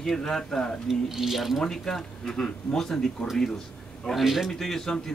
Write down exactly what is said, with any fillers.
Here that uh, the, the harmonica, uh-huh. most and the corridos. Okay. And let me tell you something.